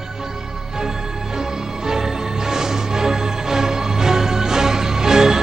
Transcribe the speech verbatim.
(no speech)